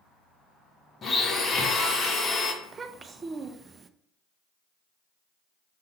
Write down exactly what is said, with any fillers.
Puppy.